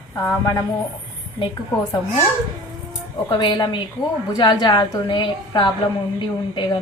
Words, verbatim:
మనము నెక్ కోసము ఒకవేళ మీకు భుజాలు జారుతూనే ప్రాబ్లం ఉండి ఉంటే